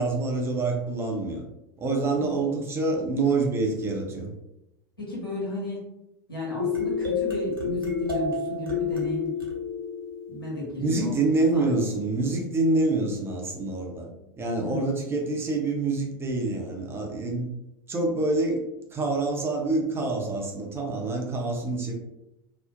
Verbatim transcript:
yazma aracı olarak kullanmıyor. O yüzden de oldukça noise bir etki yaratıyor. Peki böyle hani yani aslında kötü bir müzik dinliyormuşsun gibi bir deneyime de giriyor. Müzik dinlemiyorsun. Müzik dinlemiyorsun aslında orada. Yani orada tükettiğin şey bir müzik değil yani. Çok böyle kavramsal bir kaos aslında. Tamamen kaosun içi